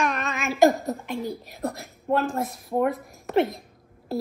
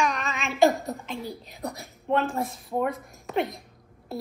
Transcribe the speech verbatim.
Uh, and, oh, oh, I need oh, one plus four is three.